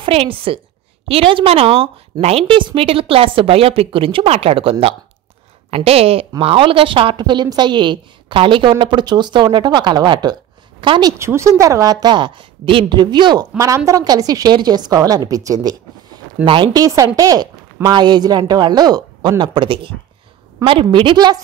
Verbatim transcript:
Friends, ఈరోజు మనం nineties middle class biopic గురించి మాట్లాడుకుందాం. అంటే మామూలుగా షార్ట్ ఫిలిమ్స్ అయ్యి ఖాళీగా ఉన్నప్పుడు చూస్తూ ఉండటం ఒక అలవాటు. కానీ చూసిన తర్వాత దీని రివ్యూ మనందరం కలిసి షేర్ చేసుకోవాలనిపించింది. నైంటీస్ అంటే మా ఏజ్ లాంటి వాళ్ళు ఉన్నప్పుడుది. మరి మిడిల్ క్లాస్